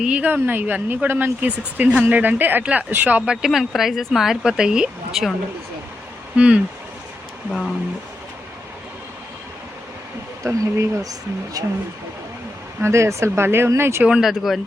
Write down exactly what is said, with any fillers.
ఫ్రీగా ఉన్నాయి ఇవన్నీ కూడా మనకి సిక్స్టీన్ హండ్రెడ్ అంటే అట్లా షాప్ బట్టి మనకి ప్రైజెస్ మారిపోతాయి. చూడండి బాగుంది, మొత్తం హెవీగా వస్తుంది చూడండి. అదే అసలు భలే ఉన్నాయి చూడండి. అదిగో